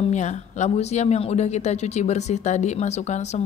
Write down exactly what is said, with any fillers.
Ya, labu siam yang udah kita cuci bersih tadi, masukkan semua